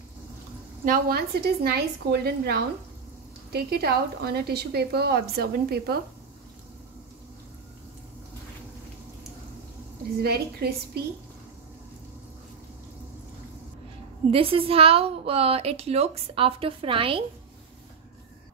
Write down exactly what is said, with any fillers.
Now once it is nice golden brown, take it out on a tissue paper or absorbent paper. It is very crispy. This is how uh, it looks after frying.